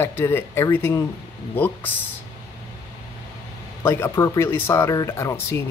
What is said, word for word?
It, everything looks like appropriately soldered. I don't see any